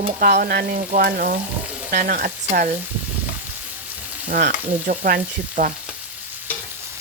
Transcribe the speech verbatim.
Mukhaon aning kuan oh, na ng atsal. Nga, medyo crunchy pa.